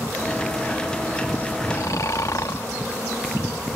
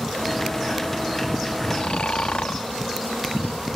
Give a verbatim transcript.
(no speech)